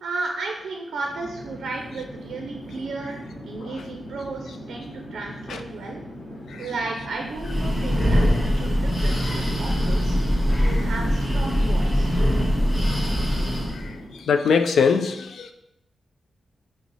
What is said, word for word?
Uh, I think authors who write with really clear, engaging prose tend to translate well. Like, I don't know think there is a big difference with authors who have strong voice. That makes sense.